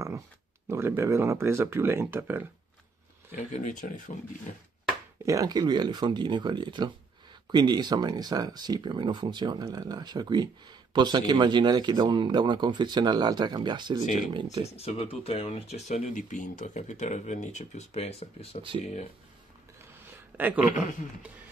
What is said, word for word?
Dovrebbe avere una presa più lenta per... E anche lui c'ha le fondine. E anche lui ha le fondine qua dietro. Quindi insomma ne sa, sì, più o meno funziona, la lascia qui. Posso sì, anche immaginare che sì. da, un, da una confezione all'altra cambiasse sì, leggermente. Sì, soprattutto è un accessorio dipinto, capite la vernice più spessa, più sottile. Sì. Eccolo qua.